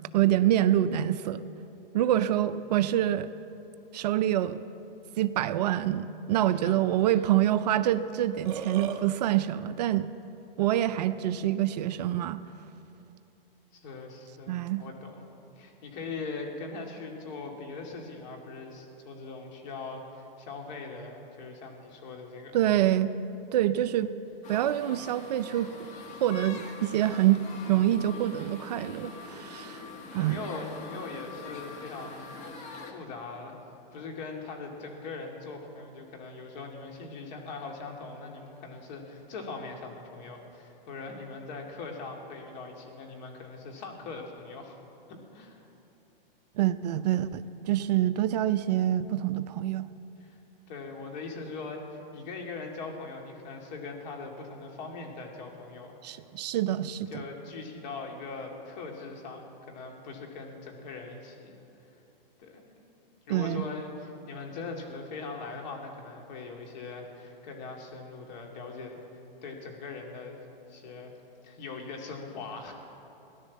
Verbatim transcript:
我有点面露难色。如果说我是手里有几百万，那我觉得我为朋友花这这点钱就不算什么，但我也还只是一个学生嘛。是是，哎，我懂。你可以跟他去做别的事情，而不是做这种需要消费的，就是像你说的这个。对对，就是不要用消费去获得一些很容易就获得的快乐。朋友朋友也是非常复杂的，不是跟他的整个人做朋友，就可能有时候你们兴趣相爱好相同，那你们可能是这方面上的朋友，或者你们在课上会遇到一起，那你们可能是上课的朋友。对的，对的，就是多交一些不同的朋友。对，我的意思是说，你跟一个人交朋友，你可能是跟他的不同的方面在交朋友，是是的，是就的。具体到一个特质上，可能不是跟整个人一起。对，如果说对你们真的处得非常来的话，那可能会有一些更加深入的了解对整个人的一些友谊的升华。